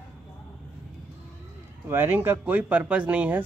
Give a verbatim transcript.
wiring का कोई purpose नहीं है,